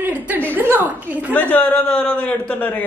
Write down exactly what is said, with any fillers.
എടുത്തോണ്ടിരുന്ന് നോക്കി ഓരോന്നോരോന്നും എടുത്തോണ്ട്